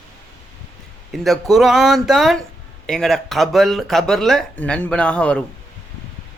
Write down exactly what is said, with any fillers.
இந்த குர்ஆன் தான் எங்களோட கபல் கபரில் நண்பனாக வரும்.